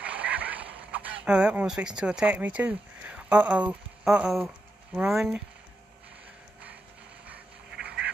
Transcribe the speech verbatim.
Oh, that one was fixing to attack me too. Uh-oh. Uh-oh. Run.